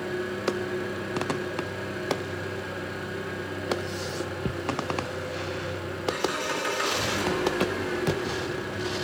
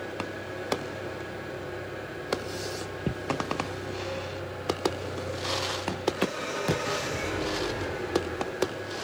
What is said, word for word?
(no speech)